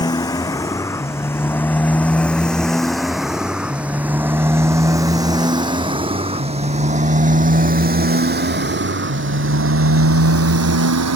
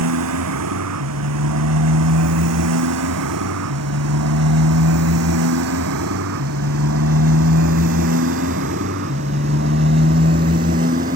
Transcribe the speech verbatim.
(no speech)